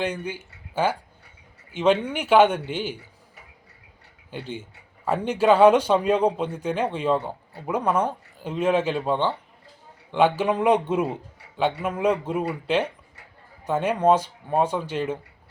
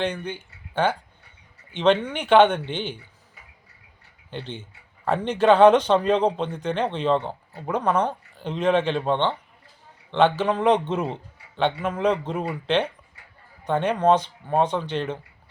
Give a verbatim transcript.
అయింది. ఇవన్నీ కాదండి, ఏంటి అన్ని గ్రహాలు సంయోగం పొందితేనే ఒక యోగం. ఇప్పుడు మనం వీడియోలోకి వెళ్ళిపోదాం. లగ్నంలో గురువు లగ్నంలో గురువు ఉంటే తనే మోస మోసం చేయడం,